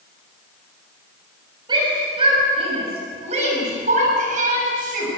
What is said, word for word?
It is please point and shoot.